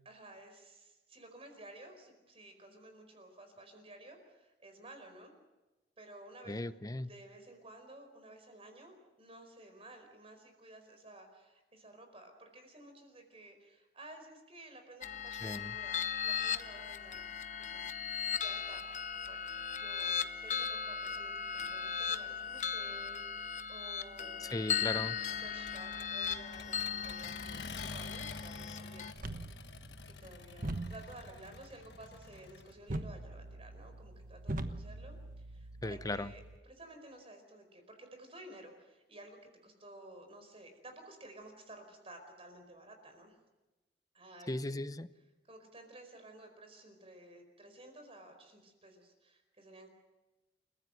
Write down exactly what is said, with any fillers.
Ajá, es si lo comes diario, si si consumes mucho fast fashion diario, es malo, ¿no? Pero una vez Okey, okey. de vez en cuando, una vez al año, no hace mal, y más si cuidas esa esa ropa, porque dicen muchos de que: "Ay, si es que la prendo Sí. fácil una hora, la prendo a la hora y ya y pues, ya está afuera". Yo tengo ropa precisamente cuando voy a estos lugares como Shein o Sí, claro. Bershka, que todavía la tienen todavía hace cinco años, todavía están bien. Y todavía trato de arreglarlo, si algo pasa, se descosió el hilo, ah, ya lo voy a tirar, ¿no? Como que trato de recoserlo para Sí, claro. que precisamente no sea esto de que porque te costó dinero y algo que te costó, no sé, tampoco es que digamos que esta ropa está totalmente barata, ¿no? Sí, Hay sí, sí, sí. como que está entre ese rango de precios entre trescientos a ochocientos pesos, que serían